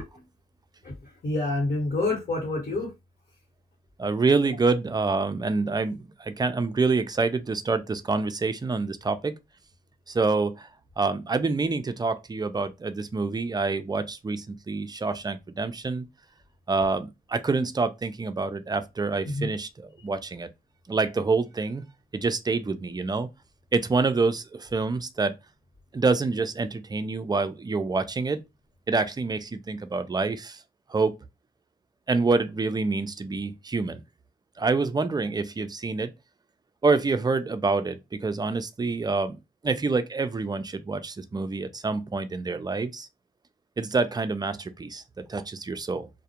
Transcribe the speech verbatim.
Yeah, I'm doing good. What about you? Uh, really good, um, and I I can't. I'm really excited to start this conversation on this topic. So um, I've been meaning to talk to you about uh, this movie I watched recently, Shawshank Redemption. Um I couldn't stop thinking about it after I finished watching it. Like the whole thing, it just stayed with me. You know, it's one of those films that doesn't just entertain you while you're watching it. It actually makes you think about life, hope, and what it really means to be human. I was wondering if you've seen it or if you've heard about it, because honestly, um, I feel like everyone should watch this movie at some point in their lives. It's that kind of masterpiece that touches your soul.